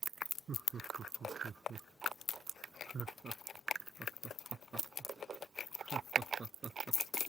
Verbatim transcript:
(no speech)